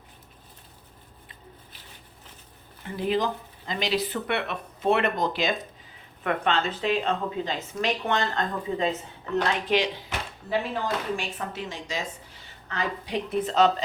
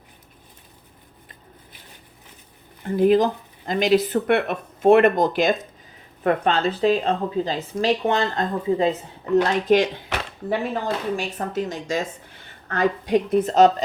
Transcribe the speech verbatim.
And there you go. I made a super affordable gift for Father's Day. I hope you guys make one. I hope you guys like it. Let me know if you make something like this. I picked these up